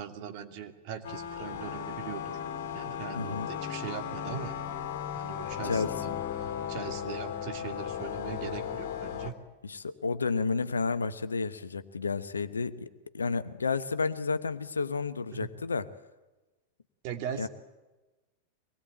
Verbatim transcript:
ardına bence herkes prime dönemini biliyordur. Yani Real Madrid'de hiçbir şey yapmadı ama yani Chelsea'de, Chelsea'de yaptığı şeyleri söylemeye gerek yok bence. İşte o dönemini Fenerbahçe'de yaşayacaktı gelseydi. Yani gelse bence zaten bir sezon duracaktı da. Ya gelsin. Ya,